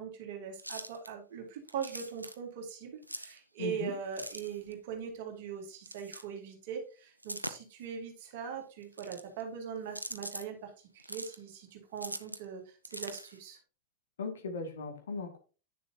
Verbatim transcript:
Tu les laisses à po à le plus proche de ton tronc possible Mmh et mh. heu et les poignets tordus aussi, ça il faut éviter. Donc si tu évites ça, tu voilà, tu as pas besoin de mat matériel particulier si si tu prends en compte, heu, ces astuces. OK, bah, je vais en prendre en compte.